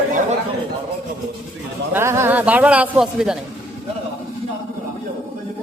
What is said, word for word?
হ্যাঁ হ্যাঁ হ্যাঁ বারবার আসবো, অসুবিধা নেই।